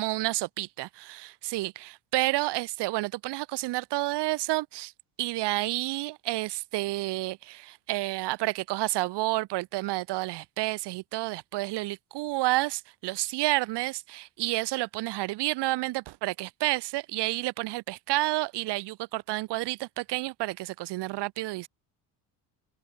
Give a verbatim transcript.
como una sopita, sí. Pero, este, bueno, tú pones a cocinar todo eso y de ahí, este, eh, para que coja sabor por el tema de todas las especies y todo, después lo licúas, lo ciernes y eso lo pones a hervir nuevamente para que espese y ahí le pones el pescado y la yuca cortada en cuadritos pequeños para que se cocine rápido y